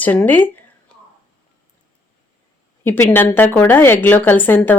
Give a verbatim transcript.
చండి ఈ పిండి అంతా కూడా ఎగ్లో కలిసేంత